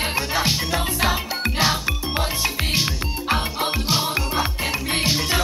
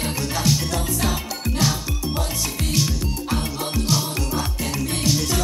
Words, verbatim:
we're not gonna stop now. Once you feel it, I'm on the corner, rock and reel.